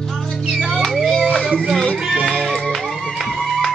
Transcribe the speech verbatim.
Get out here.